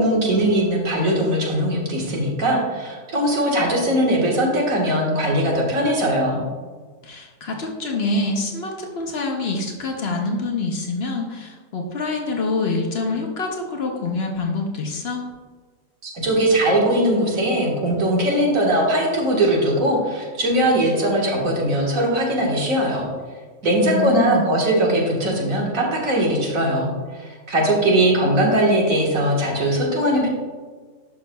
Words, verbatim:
기능이 있는 반려동물 전용 앱도 있으니까 평소 자주 쓰는 앱을 선택하면 관리가 더 편해져요. 가족 중에 스마트폰 사용이 익숙하지 않은 분이 있으면 오프라인으로 일정을 효과적으로 공유할 방법도 있어? 가족이 잘 보이는 곳에 공동 캘린더나 화이트보드를 두고 중요한 일정을 적어두면 서로 확인하기 쉬워요. 냉장고나 거실 벽에 붙여주면 깜빡할 일이 줄어요. 가족끼리 건강 관리에 대해서 자주 소통하는